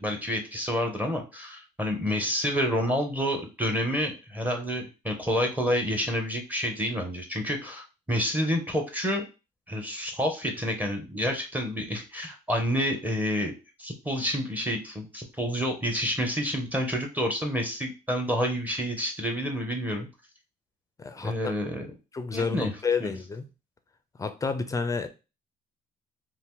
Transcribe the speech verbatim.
belki bir etkisi vardır ama hani Messi ve Ronaldo dönemi herhalde yani kolay kolay yaşanabilecek bir şey değil bence. Çünkü Messi dediğin topçu yani saf yetenek yani gerçekten bir anne e, futbol için bir şey futbolcu yetişmesi için bir tane çocuk doğursa Messi'den daha iyi bir şey yetiştirebilir mi bilmiyorum. Hatta Ee, çok güzel bir yani noktaya değindin. Hatta bir tane